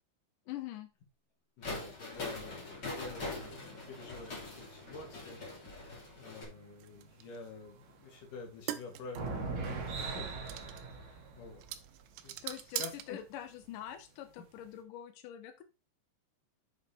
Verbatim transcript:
Мгм. Да, когда мы переживаем эти ситуации, э, я считаю для себя правильным. Вот. То есть, если Как? ты даже знаешь что-то про другого человека